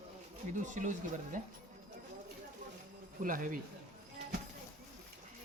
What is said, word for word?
ಇದು ಶಿಲೂಸ್ಗೆ ಬರ್ತದೆ, full heavy.